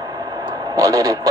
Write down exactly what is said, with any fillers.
Boleh